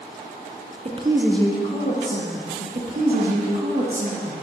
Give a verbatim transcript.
It pleases you to call it so. It pleases you to call it so.